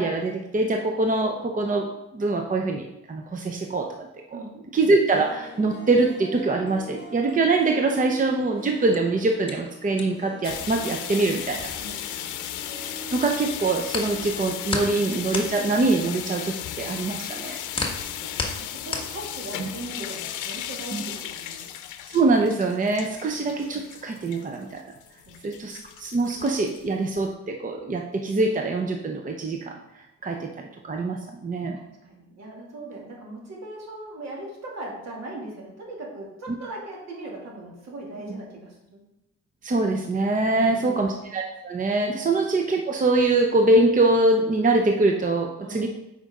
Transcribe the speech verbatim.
アが出てきて、じゃあここのここの文はこういう風にあの構成していこうとかってこう、気づいたら乗ってるっていう時はありまして、やる気はないんだけど、最初はもうじゅっぷんでもにじゅっぷんでも机に向かってやまずやってみるみたいなのが結構そのうちこう乗りに乗れちゃ波に乗れちゃう時ってありましたね。そうなんですよね。少しだけちょっと書いてみようかなみたいな。するとその少しやれそうってこうやって気づいたらよんじゅっぷんとかいちじかん書いてたりとかありましたもんね。確かに。いや、そうだよ。だからモチベーションをやる日とかじゃないんですよね。とにかくちょっとだけやってみれば多分すごい大事な気がする。そうですね。そうかもしれないですよね。で、そのうち結構そういうこう勉強に慣れてくると、こう次